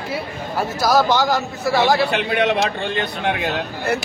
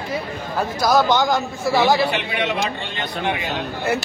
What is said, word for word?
అది చాలా బాగా అనిపిస్తుంది. అలాగే